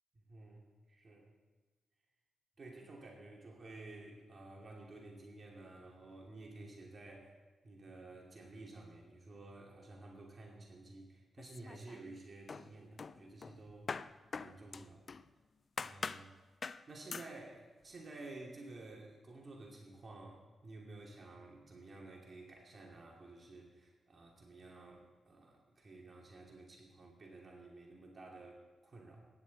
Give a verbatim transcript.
嗯，是。对，这种感觉就会呃让你多点经验呢、然后你也可以写在你的简历上面。你说好像他们都看你成绩，但是你还是有一些经验的，我觉得这些都很重要。嗯，那现在现在这个工作的情况，你有没有想怎么样的可以改善啊，或者是啊、呃怎么样呃可以让现在这个情况变得让你没那么大的困扰？